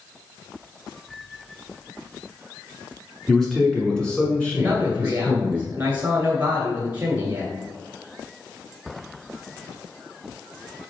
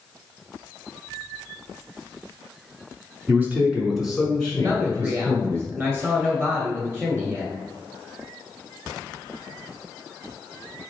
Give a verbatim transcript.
He was taken with a sudden shake Another of his three hours, formerly and I saw no body in the chimney yet.